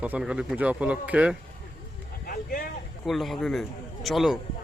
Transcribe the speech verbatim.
শ্মশানকালী পূজা উপলক্ষে করলে হবে না, চলো।